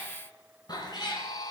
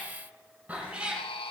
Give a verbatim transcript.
(no speech)